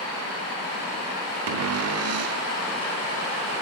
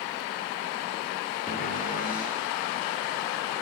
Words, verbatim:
(no speech)